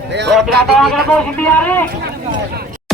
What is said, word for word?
O, tinatawag na po si P R.